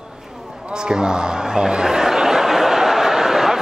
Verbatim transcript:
つけます。